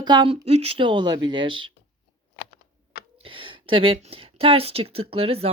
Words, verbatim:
Rakam üç de olabilir. Tabii ters çıktıkları zaman